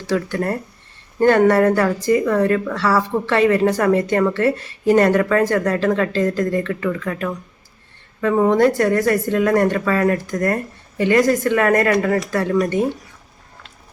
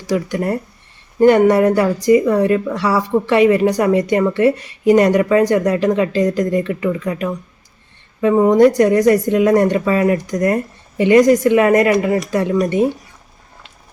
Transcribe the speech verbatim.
ഇട്ട് കൊടുത്തണേ. ഇനി നന്നായി തിളച്ച് ഒരു ഹാഫ് കുക്കായി വരുന്ന സമയത്ത് നമുക്ക് ഈ നേന്ത്രപ്പഴം ചെറുതായിട്ടൊന്ന് കട്ട് ചെയ്തിട്ട് ഇതിലേക്ക് ഇട്ട് കൊടുക്കാം കേട്ടോ. അപ്പോൾ മൂന്ന് ചെറിയ സൈസിലുള്ള നേന്ത്രപ്പഴമാണ് എടുത്തത്. വലിയ സൈസിലുള്ളതാണെങ്കിൽ രണ്ടെണ്ണം എടുത്താലും മതി.